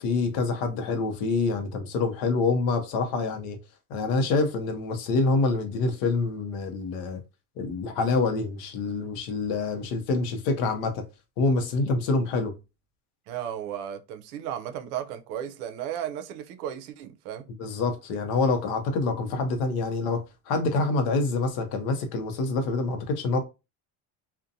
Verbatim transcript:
في كذا حد حلو فيه، يعني تمثيلهم حلو هم بصراحة يعني. يعني أنا شايف إن الممثلين هم اللي مدين الفيلم ال- الحلاوة دي، مش ال مش ال مش الفيلم، مش الفكرة عامة. هم ممثلين تمثيلهم حلو. اه، هو التمثيل عامة بتاعه كان كويس، لأن هي الناس اللي فيه كويسين، فاهم. بالظبط. يعني هو لو أعتقد لو كان في حد تاني، يعني لو حد كان أحمد عز مثلا كان ماسك المسلسل ده في البداية، ما أعتقدش إن هو